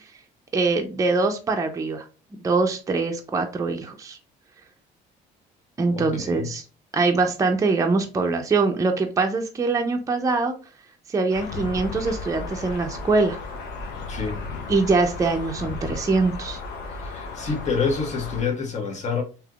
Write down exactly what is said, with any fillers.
eh, de dos para arriba, dos, tres, cuatro hijos. Ok. Entonces, hay bastante, digamos, población. Lo que pasa es que el año pasado se habían quinientos estudiantes en la escuela Sí. y ya este año son trescientos. Sí, pero esos estudiantes avanzaron,